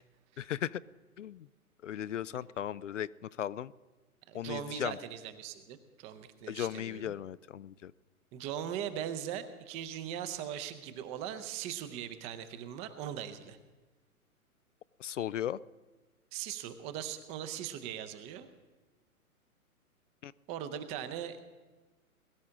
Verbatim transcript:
Öyle diyorsan tamamdır. Direkt not aldım. Onu John Wick'i izleyeceğim. zaten izlemişsindir. John Wick'leri John Wick'i biliyorum, evet, onu biliyorum. John Wick'e benzer İkinci Dünya Savaşı gibi olan Sisu diye bir tane film var. Onu da izle. Nasıl oluyor? Sisu. O da, o da Sisu diye yazılıyor. Hı. Orada da bir tane